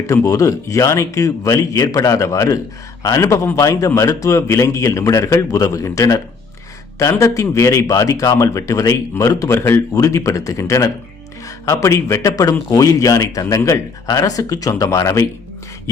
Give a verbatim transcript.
வெட்டும்போது யானைக்கு வலி ஏற்படாதவாறு அனுபவம் வாய்ந்த மருத்துவ விலங்கியல் நிபுணர்கள் உதவுகின்றனர். தந்தத்தின் வேரை பாதிக்காமல் வெட்டுவதை மருத்துவர்கள் உறுதிப்படுத்துகின்றனர். அப்படி வெட்டப்படும் கோயில் யானை தந்தங்கள் அரசுக்கு சொந்தமானவை.